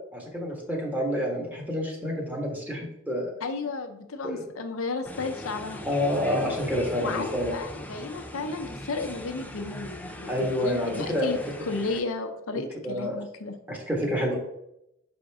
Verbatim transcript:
عشان كده أنا شُفتها كانت عاملة يعني الحتّة اللي أنا شُفتها كانت عاملة تسريحة أيوه، بتبقى مس آآ مغيّرة style شعرها. آه، آه، عشان كده فعلًا وعارف مستغرب. بقى باينة فعلًا الفرق ما بين الجيلين، أيوه، يعني على يعني فكرة طريقة الكُلّية وطريقة الكلام وكده. على فكرة فكرة حلوة.